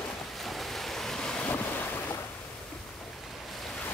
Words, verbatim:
(no speech)